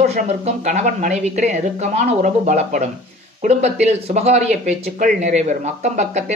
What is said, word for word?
சந்தோஷம் இருக்கும். கணவன் மனைவிக்கிடையே நெருக்கமான உறவு பலப்படும். குடும்பத்தில் சுபகாரிய பேச்சுக்கள் நிறைவேறும். அக்கம் பக்கத்தில்